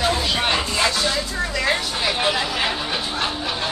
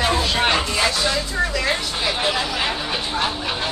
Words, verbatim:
So, uh, I showed it to her there. She got good at that.